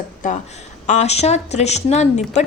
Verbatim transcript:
सकता। आशा तृष्णा निपट